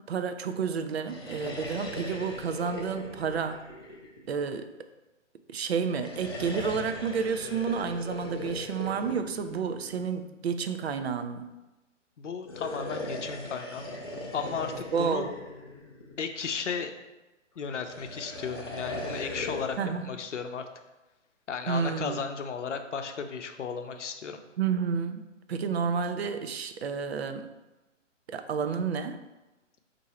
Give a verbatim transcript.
Para, çok özür dilerim e, Bedirhan. Peki bu kazandığın para e, şey mi, ek gelir olarak mı görüyorsun bunu? Aynı zamanda bir işin var mı yoksa bu senin geçim kaynağın mı? Bu tamamen geçim kaynağı. Ama artık bunu Wow. ek işe yöneltmek istiyorum. Yani bunu ek iş olarak yapmak istiyorum artık. Yani ana Hmm. kazancım olarak başka bir iş kovalamak istiyorum. Hı hı. Peki normalde ş- e, alanın ne?